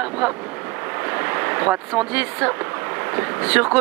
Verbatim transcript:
Droite cent dix, sur